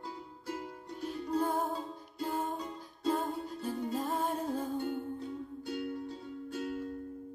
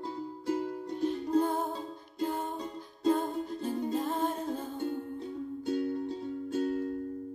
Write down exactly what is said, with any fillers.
No, no, no, you're not alone.